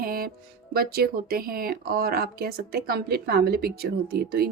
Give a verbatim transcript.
हैं, बच्चे होते हैं और आप कह सकते हैं कंप्लीट फैमिली पिक्चर होती है। तो